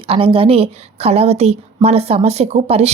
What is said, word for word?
అనగానే కళావతి మన సమస్యకు పరిష్కారం